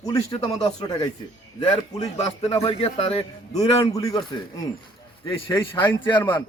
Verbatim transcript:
পুলিশটা তো আমাদের অস্ত্র ঠেকাইছে, যে আর পুলিশ বাঁচতে না পারে গিয়ে তারে দুই রাউন্ড গুলি করছে। হুম, যে সেই শাহিন চেয়ারম্যান